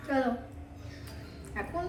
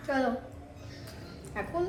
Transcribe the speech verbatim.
চলো এখন